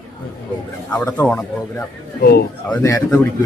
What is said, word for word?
Programme, അവിടുത്തെ Onam programme. ഓ, അത് നേരത്തെ പിടിക്കും.